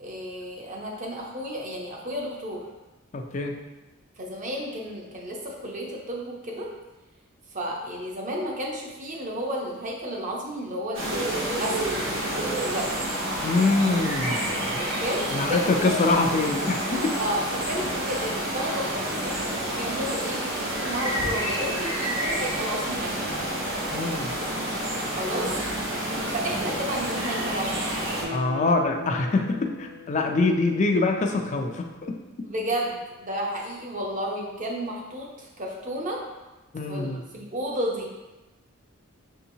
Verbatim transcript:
إيه، انا كان اخويا يعني اخويا دكتور. اوكي. فزمان كان كان لسه في كليه الطب وكده. فيعني زمان ما كانش فيه اللي هو الهيكل العظمي اللي هو الاسد دلوقتي. امم اوكي. انا عرفت القصه رايحه فين. اه فكانت الطلبه كانوا اسمها بروبابيلتي سايكولوجي. خلاص. فاحنا كده عندنا هيكل عظمي اه لا لا دي دي دي بقى قصه تخوف. بجد، ده حقيقي والله، وكان محطوط في كرتونه في امم ال- في الاوضه دي.